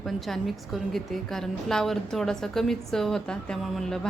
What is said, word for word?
पण छान मिक्स करून घेते, कारण फ्लावर थोडासा कमीच होता त्यामुळे म्हणलं